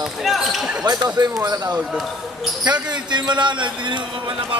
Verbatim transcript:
Bakit ako sa'yo mo matatawag doon? Kaya kayo, yung manalo, hindi nyo pa manapapagod.